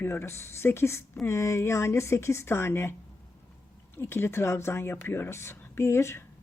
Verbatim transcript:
yapıyoruz. sekiz e, yani sekiz tane ikili trabzan yapıyoruz. bir